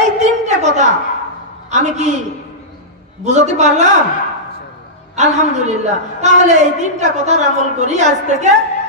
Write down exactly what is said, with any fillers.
এই তিনটা কথা আমি কি বুঝাতে পারলাম? আলহামদুলিল্লাহ। তাহলে এই তিনটা কথার আমল করি আজ থেকে।